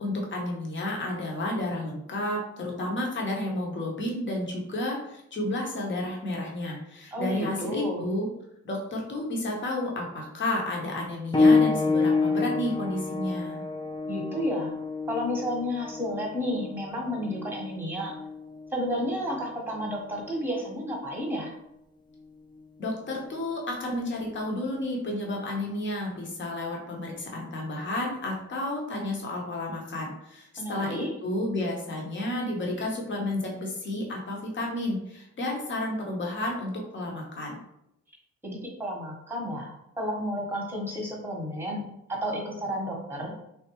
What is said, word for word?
Untuk anemia adalah darah lengkap, terutama kadar hemoglobin dan juga jumlah sel darah merahnya. Oh Dari gitu. hasil itu, dokter tuh bisa tahu apakah ada anemia dan seberapa berat nih kondisinya. Gitu ya? Kalau misalnya hasil lab nih memang menunjukkan anemia, sebenarnya langkah pertama dokter tuh biasanya ngapain ya? Dokter tuh akan mencari tahu dulu nih penyebab anemia, bisa lewat pemeriksaan tambahan atau tanya soal pola makan. Setelah Menarik. itu, biasanya diberikan suplemen zat besi atau vitamin dan saran perubahan untuk pola makan. Jadi di pola makan ya, setelah mulai konsumsi suplemen atau ikut saran dokter,